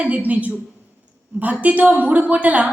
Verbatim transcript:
నిర్మించు. భక్తితో మూడు పూటల